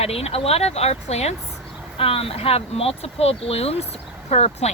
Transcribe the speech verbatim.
A lot of our plants um, have multiple blooms per plant.